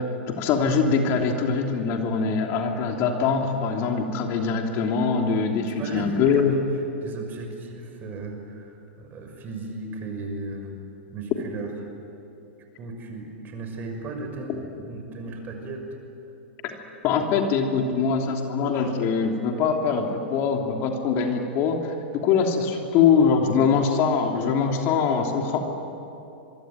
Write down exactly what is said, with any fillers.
Du coup, ça va juste décaler tout le rythme de la journée. À la place d'attendre, par exemple, de travailler directement, de d'étudier un Ouais, peu. des, des objectifs euh, euh, physiques et euh, musculaires. Du coup, tu, tu n'essayes pas de ten- tenir ta diète. En fait, écoute, moi, sincèrement, là, je ne veux pas perdre de poids, je ne veux pas trop gagner de poids. Du coup, là, c'est surtout, genre, je me mange ça, je mange ça sans,